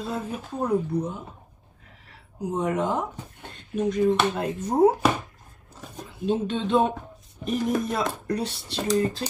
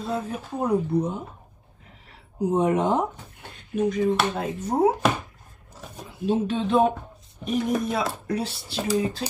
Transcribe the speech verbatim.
Gravure pour le bois. Voilà. Donc je vais l'ouvrir avec vous. Donc dedans, il y a le stylo électrique.